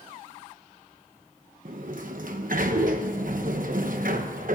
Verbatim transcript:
(no speech)